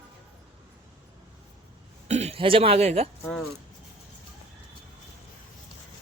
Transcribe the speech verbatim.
ह्याच्या मागे आहे का?